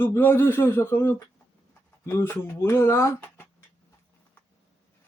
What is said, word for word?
Brother, sasakyan yung sumbo yan, ha?